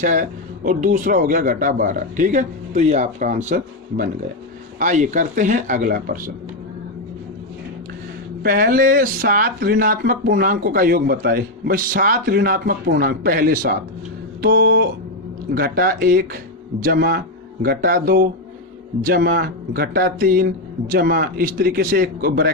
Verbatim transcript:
है और दूसरा हो गया घटा बारह। ठीक है, तो ये आपका आंसर बन गया। आइए करते हैं अगला प्रश्न। पहले सात ऋणात्मक पूर्णांकों का योग बताए। भाई सात ऋणात्मक पूर्णांक, पहले सात तो घटा एक जमा घटा दो जमा घटा तीन जमा, इस तरीके से एक ब्रैकेट